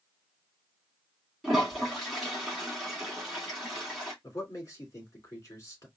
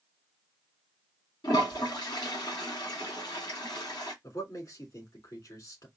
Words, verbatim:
Of what makes you think the creatures st-